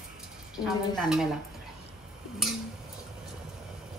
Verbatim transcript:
ಆಮೇಲೆ ನನ್ನ ಮೇಲೆ ಹಾಕ್ತಾಳೆ.